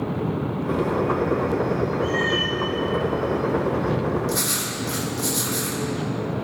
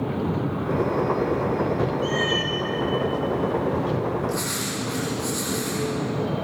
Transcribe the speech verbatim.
(no speech)